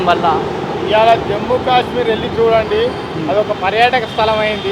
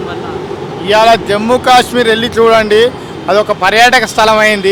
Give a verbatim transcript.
ఇవాళ జమ్మూ కాశ్మీర్ వెళ్ళి చూడండి, అదొక పర్యాటక స్థలం అయింది.